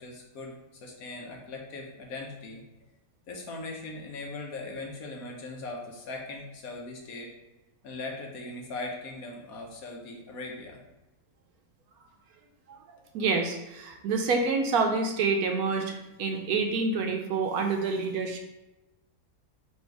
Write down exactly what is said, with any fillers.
could sustain a collective identity. This foundation enabled the eventual emergence of the Second Saudi state and later the unified kingdom of Saudi Arabia. Yes, the second Saudi state emerged in eighteen twenty-four under the leadership